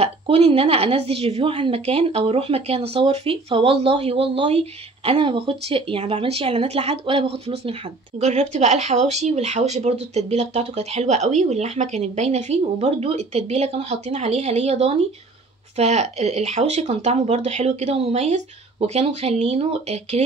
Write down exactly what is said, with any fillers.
كون ان انا انزل ريفيو عن مكان او اروح مكان اصور فيه، فوالله والله انا ما باخدش يعني بعملش اعلانات لحد ولا باخد فلوس من حد. جربت بقى الحواوشي، والحواوشي برضو التتبيله بتاعته كانت حلوه قوي واللحمه كانت باينه فيه، وبرضو التتبيله كانوا حاطين عليها ليا ضاني، فالحواوشي كان طعمه برضو حلو كده ومميز، وكانوا مخلينه